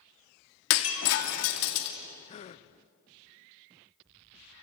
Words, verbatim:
(no speech)